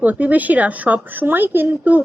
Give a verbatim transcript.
প্রতিবেশীরা সব সময় কিন্তু